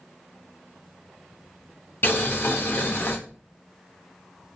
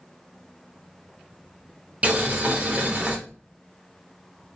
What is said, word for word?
(no speech)